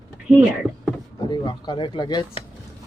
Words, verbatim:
appeared. अरे वाह, correct लगेच.